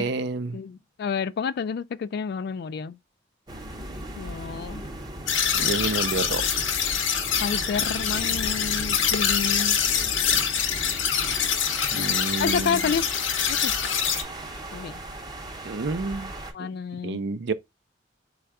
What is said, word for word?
Em, Mm, A ver, ponga atención usted que tiene mejor memoria. No. y ahí me envió todo. Hyperman. Ay, se acaba de salir. Mm, Juana. y yo.